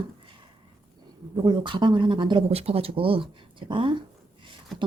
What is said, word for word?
이걸로 가방을 하나 만들어 보고 싶어가지고 제가